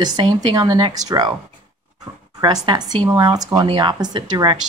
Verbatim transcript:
The same thing on the next row. Press that seam allowance, go in the opposite direction.